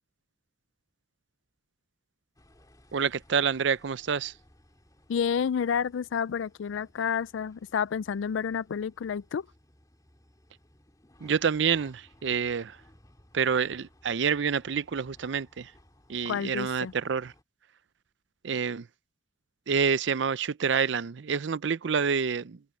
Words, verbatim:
Hola, ¿qué tal, Andrea? ¿Cómo estás? Bien, Gerardo, estaba por aquí en la casa, estaba pensando en ver una película, ¿y tú? Yo también, eh, pero el- ayer vi una película justamente y ¿Cuál era una de viste? terror. eh, eh, Se llamaba Shooter Island. Es una película de,